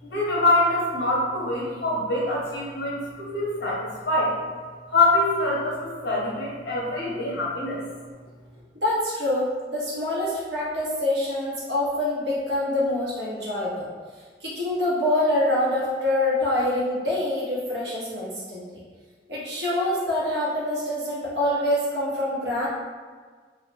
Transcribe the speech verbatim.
They remind us not to wait for big achievements to feel satisfied. Hobbies help us to celebrate everyday happiness. That's true. The smallest practice sessions often become the most enjoyable. Kicking the ball around after a tiring day refreshes me instantly. It shows that happiness doesn't always come from grand